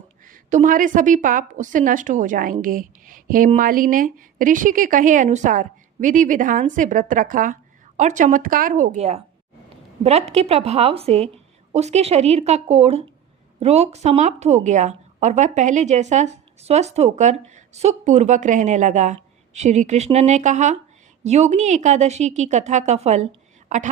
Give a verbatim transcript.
तुम्हारे सभी पाप उससे नष्ट हो जाएंगे। हेममाली ने ऋषि के कहे अनुसार विधि विधान से व्रत रखा और चमत्कार हो गया। व्रत के प्रभाव से उसके शरीर का कोढ़ रोग समाप्त हो गया और वह पहले जैसा स्वस्थ होकर सुखपूर्वक रहने लगा। श्री कृष्ण ने कहा, योगिनी एकादशी की कथा का फल